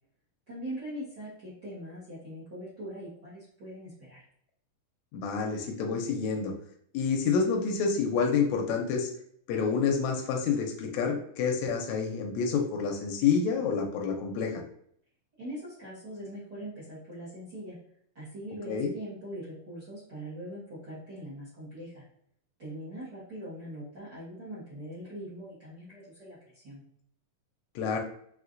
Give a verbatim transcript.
También revisa qué temas ya tienen cobertura y cuáles pueden esperar. Vale, sí, te voy siguiendo. Y si dos noticias igual de importantes, pero una es más fácil de explicar, ¿qué se hace ahí? ¿Empiezo por la sencilla o la por la compleja? En esos casos es mejor empezar por la sencilla, así Ok, liberas tiempo y recursos para luego enfocarte en la más compleja. Terminar rápido una nota ayuda a mantener el ritmo y también reduce la presión. claro.